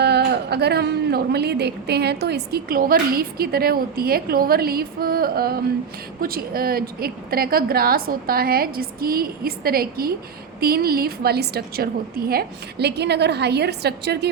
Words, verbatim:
अगर हम नॉर्मली देखते हैं तो इसकी क्लोवर लीफ की तरह होती है। क्लोवर लीफ कुछ एक तरह का ग्रास होता है जिसकी इस तरह की तीन लीफ वाली स्ट्रक्चर होती है। लेकिन अगर हायर स्ट्रक्चर की